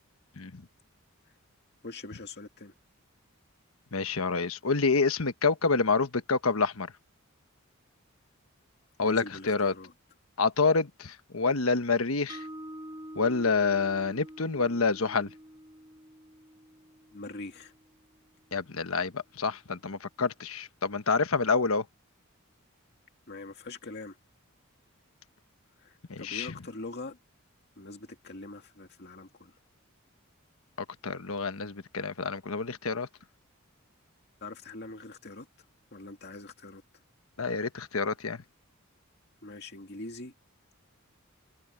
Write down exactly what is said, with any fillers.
مم. خش يا باشا على السؤال التاني. ماشي يا ريس، قول لي ايه اسم الكوكب اللي معروف بالكوكب الاحمر؟ اقول لك انزل اختيارات: بالاختيارات. عطارد، ولا المريخ، ولا نبتون، ولا زحل؟ مريخ. يا ابن اللعيبه، صح. ده انت ما فكرتش. طب ما انت عارفها من الاول اهو. ما هي ما فيهاش كلام. طب ايه ماشي. اكتر لغة الناس بتتكلمها في, في العالم كله؟ اكتر لغه الناس بتتكلم في العالم كله؟ قول لي اختيارات. تعرف تحلها من غير اختيارات ولا انت عايز اختيارات؟ لا، يا ريت اختيارات يعني. ماشي. انجليزي،